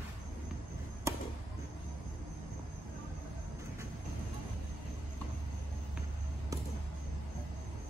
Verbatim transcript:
(no speech)